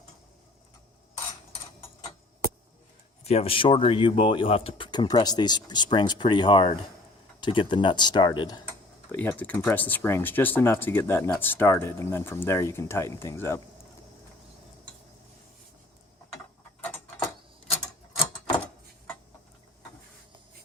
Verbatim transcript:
If you have a shorter U-bolt, you'll have to compress these springs pretty hard to get the nut started. But you have to compress the springs just enough to get that nut started, and then from there you can tighten things up.